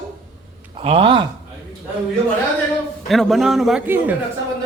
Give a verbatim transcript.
હા એનો બનાવવાનો બાકી છે.